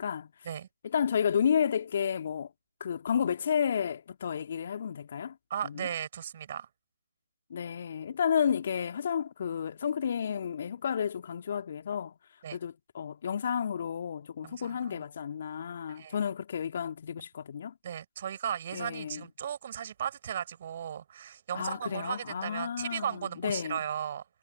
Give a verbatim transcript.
보니까 네. 일단 저희가 논의해야 될 게 뭐 그 광고 매체부터 얘기를 해보면 될까요? 아, 그러면? 네, 좋습니다. 네, 일단은 이게 화장, 그, 선크림의 효과를 좀 강조하기 위해서, 네, 그래도, 어, 영상으로 조금 소구를 하는 게 영상으로. 맞지 않나. 네, 저는 그렇게 의견 드리고 싶거든요. 네, 저희가 예산이 지금 네. 조금 사실 빠듯해가지고 아, 영상광고를 하게 그래요? 된다면 티비 아, 광고는 못 네. 실어요.